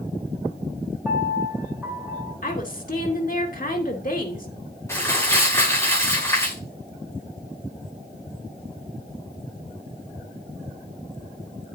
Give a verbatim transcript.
I was standing there kind of dazed.